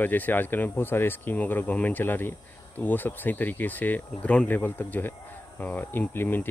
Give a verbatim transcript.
जैसे आजकल में बहुत सारे स्कीम वगैरह गवर्नमेंट चला रही है, तो वो सब सही तरीके से ग्राउंड लेवल तक जो है इम्प्लीमेंट